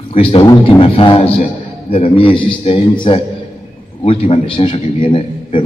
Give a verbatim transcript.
in questa ultima fase della mia esistenza, ultima nel senso che viene